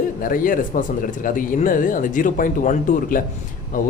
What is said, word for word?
நிறைய ரெஸ்பான்ஸ் வந்து கிடச்சிருக்கு. அது என்னது அந்த ஜீரோ பாயிண்ட் ஒன் டூ இருக்குல்ல